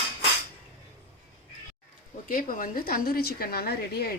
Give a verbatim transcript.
Okay, இப்போ வந்து tandoori chicken நல்லா ரெடி ஆயிடுச்சு.